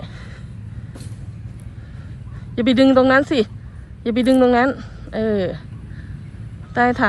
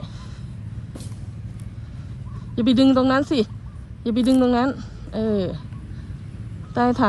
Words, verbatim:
อย่าไปดึงตรงนั้นสิอย่าไปดึงตรงนั้นเออใต้ฐาน